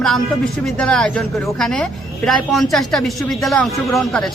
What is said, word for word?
আমরা আন্তঃবিশ্ববিদ্যালয় আয়োজন করি, ওখানে প্রায় পঞ্চাশটা বিশ্ববিদ্যালয় অংশগ্রহণ করে।